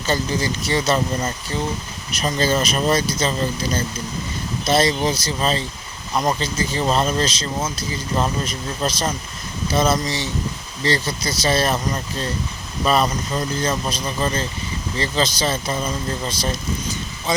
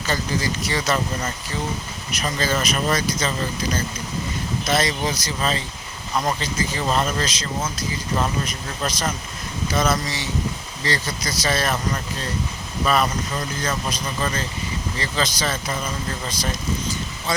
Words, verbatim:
কাল দুদিন কেউ থাকবে না, কেউ সঙ্গে যাবে, সবাই দিতে হবে একদিন একদিন। তাই বলছি ভাই, আমাকে যদি কেউ ভালোবেসে মন থেকে যদি ভালোবেসে বিয়ে করছেন, তাহলে আমি বিয়ে করতে চাই আপনাকে, বা আপনার ফ্যামিলি যা পছন্দ করে বিয়ে করতে চাই, তাহলে আমি বিয়ে করতে চাই।